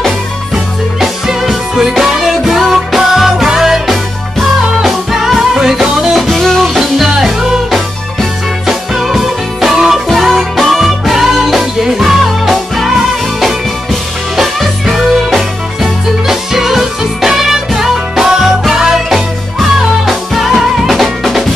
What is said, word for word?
We're gonna groove alright. We're gonna groove tonight. Ooh, ooh, ooh, yeah.